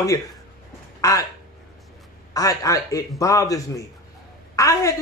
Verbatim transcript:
here. I, I, I, it bothers me. I had to